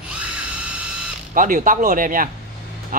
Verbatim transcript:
Có điều tóc luôn em nha.